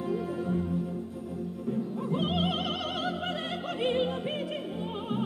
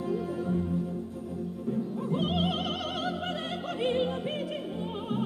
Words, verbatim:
(no speech)